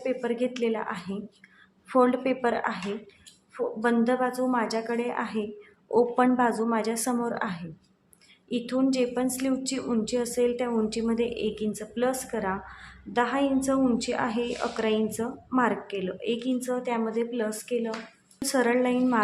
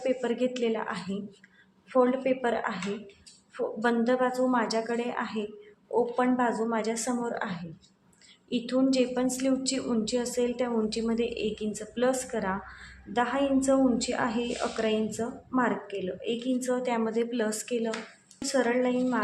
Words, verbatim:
Paper घेतलेला आहे, fold paper आहे, फो बंद बाजू माझ्याकडे आहे, ओपन बाजू माझ्यासमोर आहे। इथून जे पण स्लीवची उंची असेल त्या उंचीमध्ये एक इंच प्लस करा। दहा इंच उंची आहे, अकरा इंच मार्क केलं, एक इंच त्यामध्ये प्लस केलं, सरळ लाईन मार्क